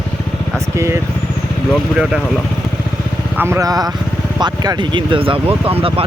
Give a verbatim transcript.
আজকের ব্লগ ভিডিওটা হলো আমরা পাটকাঠি কিনতে যাব। তো আমরা